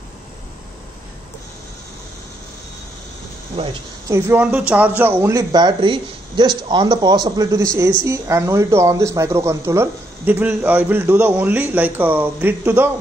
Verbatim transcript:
Right. So if you want to charge the only battery, just on the power supply to this A C and no need to on this microcontroller. It will uh, it will do the only like uh, grid to the